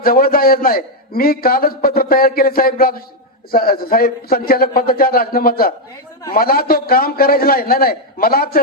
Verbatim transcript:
जवळ जायचं नाही. मी कालच पत्र तयार केले साहेब साहेब संचालक पदाच्या राजीनाम्याचा. मला तो काम करायचं नाही नाही मला